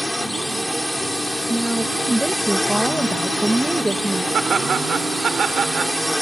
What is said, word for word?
Now, this is all about the native meat.